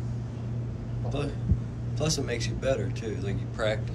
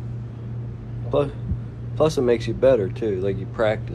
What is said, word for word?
Plus, plus it makes you better too, like you practice.